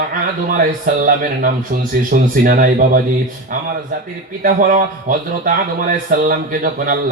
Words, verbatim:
আদম আলাইহিস সালামের নাম শুনছি শুনছি না নাই বাবাজি? আমার জাতির পিতা হলো হযরত আদম আলাইহিস সালামকে যখন আল্লাহ